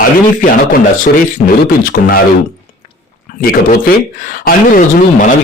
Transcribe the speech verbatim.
అవినీతి అనకుండా సురేష్ నిరూపించుకున్నారు. ఇకపోతే అన్ని రోజులు మనవి